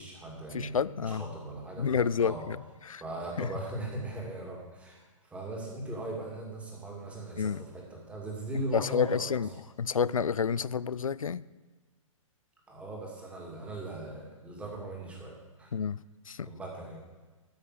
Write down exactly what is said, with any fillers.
مفيش حد مفيش حد. يعني خاطب ولا حاجة. الله يرزقك اه. يعني. فيعتبر يا رب. فبس ممكن اه يبقى ناس ناس صحابي مثلا يسافروا في حتة بتاع، بس دي انت لوحدها اصحابك برضه اصلا، يعني. انت اصحابك ناوي غاويين سفر برضه زيك يعني؟ اه بس انا اللي انا اللي اللي ضربة مني شوية. مم. عامة يعني.